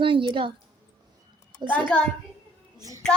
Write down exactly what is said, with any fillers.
Lan yeri al. Kanka.